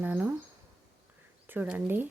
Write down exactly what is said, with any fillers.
చూడండి